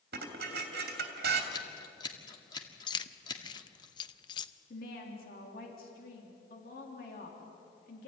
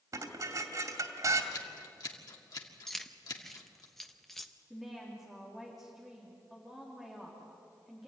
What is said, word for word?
The man saw a white stream a long way off, and